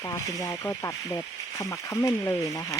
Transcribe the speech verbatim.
ตาคุณยายก็ตัดแบบขมักเขม้นเลยนะคะ